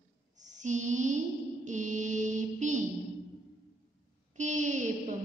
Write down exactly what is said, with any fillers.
C A P, cape.